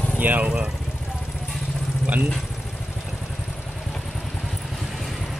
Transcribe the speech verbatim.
vào bánh